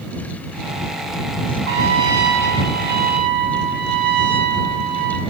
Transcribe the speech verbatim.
(no speech)